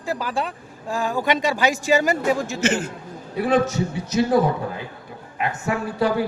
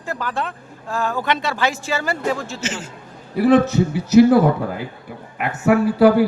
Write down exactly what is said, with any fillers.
বাধা ওখানকার vice chairman Debjyoti. এগুলো বিচ্ছিন্ন ঘটনা, অ্যাকশন নিতে হবে।